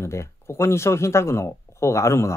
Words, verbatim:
ので、ここに商品タグの方があるもの